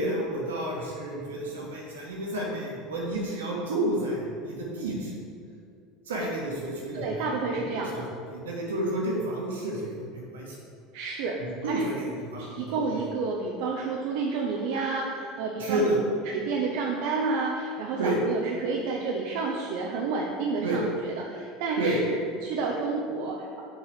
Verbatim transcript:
我倒是觉得小美强，因为在美国，你只要住在你的地址在那个学区里对，大面，部分是这样的。就算是便宜，那个就是说这个房子是谁的没有关系，是，它是你住在那个地方，提供一个，比方说租赁证明呀，呃，比方说是的，水电的账单啊，然后小朋友对，是可以在这里上学，很稳定的上对，学的。但是对。去到中国